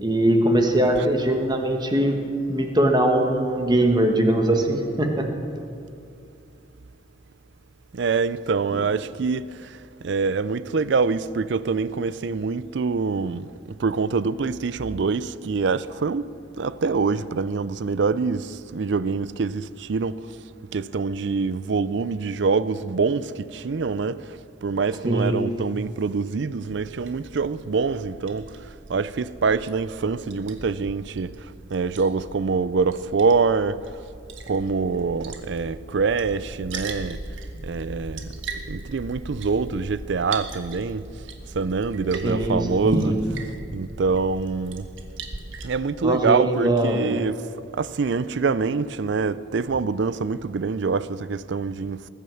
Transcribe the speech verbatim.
e comecei a genuinamente me tornar um gamer, digamos assim. É, então, eu acho que é, é muito legal isso, porque eu também comecei muito por conta do PlayStation dois, que acho que foi um, até hoje, pra mim, é um dos melhores videogames que existiram em questão de volume de jogos bons que tinham, né? Por mais que não eram tão bem produzidos, mas tinham muitos jogos bons, então eu acho que fez parte da infância de muita gente, é, jogos como God of War, como é, Crash, né? É, entre muitos outros, G T A também, San Andreas, né, o famoso. Então é muito legal porque, assim, antigamente, né, teve uma mudança muito grande, eu acho, dessa questão de